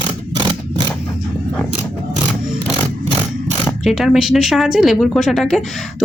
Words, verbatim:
greater মেশিনের সাহায্যে লেবুর খোসাটাকে